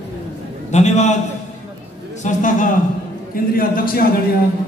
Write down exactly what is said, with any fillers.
धन्यवाद संस्थाका केन्द्रीय अध्यक्ष आदरणीय